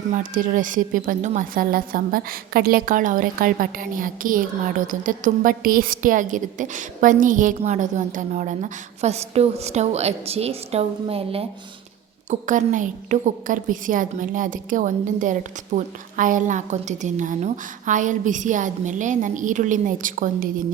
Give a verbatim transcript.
ಮಾಡ್ತಿರೋ ರೆಸಿಪಿ ಬಂದು ಮಸಾಲ ಸಾಂಬಾರು. ಕಡಲೆಕಾಳು, ಅವರೆಕಾಳು, ಬಟಾಣಿ ಹಾಕಿ ಹೇಗೆ ಮಾಡೋದು ಅಂತ ತುಂಬ ಟೇಸ್ಟಿಯಾಗಿರುತ್ತೆ. ಬನ್ನಿ ಹೇಗೆ ಮಾಡೋದು ಅಂತ ನೋಡೋಣ. ಫಸ್ಟು ಸ್ಟವ್ ಹಚ್ಚಿ ಸ್ಟವ್ ಮೇಲೆ ಕುಕ್ಕರ್ನ ಇಟ್ಟು ಕುಕ್ಕರ್ ಬಿಸಿ ಆದಮೇಲೆ ಅದಕ್ಕೆ ಒಂದೊಂದು ಎರಡು ಸ್ಪೂನ್ ಆಯಲ್ನ ಹಾಕ್ಕೊತಿದ್ದೀನಿ ನಾನು. ಆಯಲ್ ಬಿಸಿ ಆದಮೇಲೆ ನಾನು ಈರುಳ್ಳಿನ ಹೆಚ್ಕೊಂಡಿದ್ದೀನಿ.